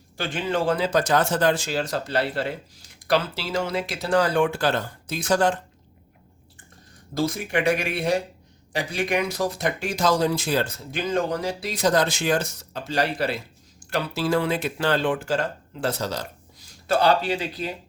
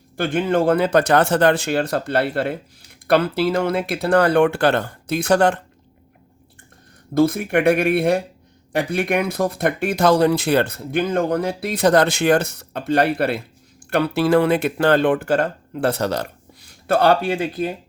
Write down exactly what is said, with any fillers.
तो जिन लोगों ने पचास हज़ार शेयर्स अप्लाई करे, कंपनी ने उन्हें कितना अलॉट करा? तीस हज़ार। दूसरी कैटेगरी है applicants of thirty thousand shares, जिन लोगों ने तीस हज़ार शेयर्स अप्लाई करे, कंपनी ने उन्हें कितना अलॉट करा? दस हज़ार। तो आप ये देखिए